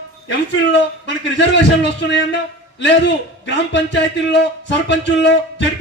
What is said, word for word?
ఎంఫిల్లో మనకి రిజర్వేషన్లు వస్తున్నాయన్నా లేదు, గ్రామ పంచాయతీల్లో సర్పంచుల్లో